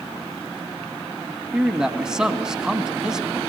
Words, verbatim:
Hearing that my son was come to visit me,